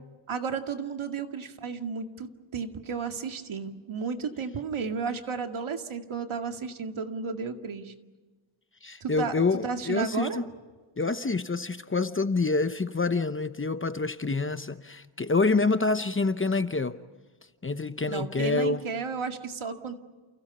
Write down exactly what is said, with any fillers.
Agora Todo Mundo Odeia o Chris faz muito tempo que eu assisti. Muito tempo mesmo. Eu acho que eu era adolescente quando eu tava assistindo Todo Mundo Odeia o Chris. Tu Eu, tá, tu tá eu, eu assistindo agora? assisto, eu assisto, eu assisto quase todo dia. Eu fico variando entre Eu, Patroa as Crianças. que- Hoje mesmo eu tava assistindo Kenan e Kel. Entre Kenan e Não, Kenan e Kel. Kel, eu acho que só quando.